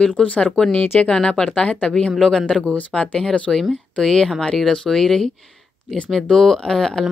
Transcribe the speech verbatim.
बिल्कुल सर को नीचे करना पड़ता है, तभी हम लोग अंदर घुस पाते हैं रसोई में। तो ये हमारी रसोई रही। इसमें दो अलमारी